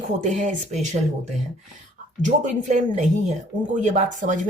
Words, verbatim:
होते हैं, स्पेशल होते हैं। जो ट्विन फ्लेम नहीं है उनको ये बात समझ में